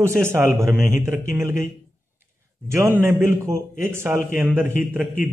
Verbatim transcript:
उसे साल भर में ही तरक्की मिल गई। जॉन ने बिल को एक साल के अंदर ही तरक्की